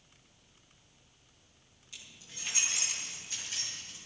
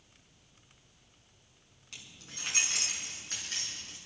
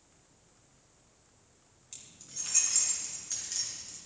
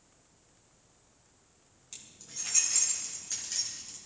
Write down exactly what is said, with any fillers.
(no speech)